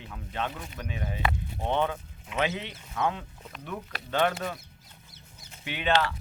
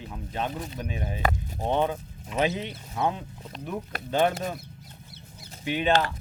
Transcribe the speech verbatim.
हम जागरूक बने रहे और वही हम दुख दर्द पीड़ा